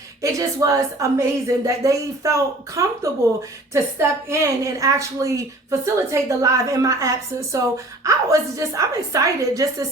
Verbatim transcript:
It just was amazing that they felt comfortable to step in and actually facilitate the live in my absence. So I was just, I'm excited just to